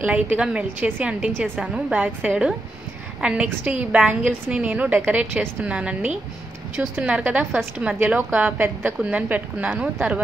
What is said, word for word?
లైట్గా మెల్ట్ చేసి అంటించేసాను back side. And next ఈ బ్యాంగిల్స్ని నేను డెకరేట్ చేస్తున్నానండి. చూస్తున్నారు కదా, ఫస్ట్ మధ్యలో ఒక పెద్ద కుందన్ పెట్టుకున్నాను, తర్వాత